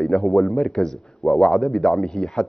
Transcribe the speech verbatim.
بينه والمركز ووعد بدعمه حتى